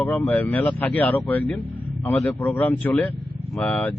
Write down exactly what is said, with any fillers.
Programme মেলা থাকে আরও কয়েকদিন আমাদের প্রোগ্রাম চলে।